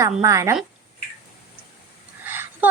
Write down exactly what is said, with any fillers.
സമ്മാനം.